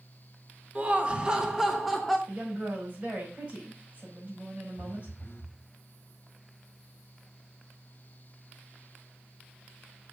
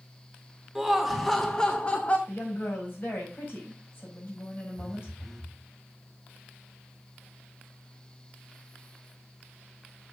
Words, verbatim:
The young girl is very pretty, said Winterbourne in a moment.